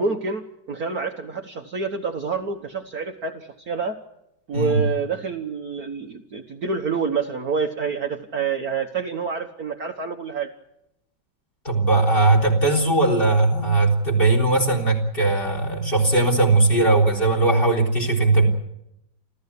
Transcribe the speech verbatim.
ممكن من خلال معرفتك بحياته الشخصيه تبدا تظهر له كشخص عرف حياته الشخصيه بقى، وداخل تديله الحلول مثلا، هو يف... هيتف... يعني هيتفاجئ ان هو عارف انك عارف عنه كل حاجه. طب هتبتزه ولا هتبين له مثلا انك آه، شخصية مثلا مثيرة او جذابة اللي هو حاول يكتشف انت مين؟